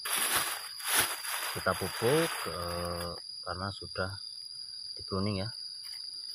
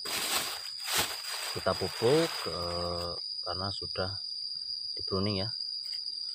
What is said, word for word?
kita pupuk eh, karena sudah di pruning ya.